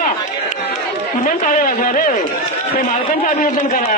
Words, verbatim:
किमान काढे वाजवा रे ते मालकांचं अभिवादन करा.